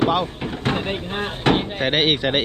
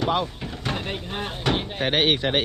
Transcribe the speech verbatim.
เบาใส่ได้อีกห้าใส่ได้อีกใส่ได้